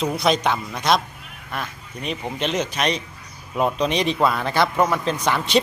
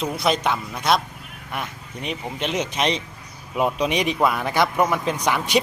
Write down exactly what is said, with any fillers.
สูงไฟต่ำนะครับอ่ะทีนี้ผมจะเลือกใช้หลอดตัวนี้ดีกว่านะครับเพราะมันเป็นสามชิป